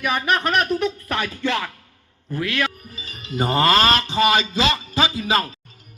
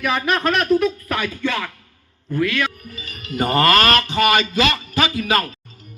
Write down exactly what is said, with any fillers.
อย่าหน้าคณะทุกๆสายที่ยอดเวียนาคายะทัตินัง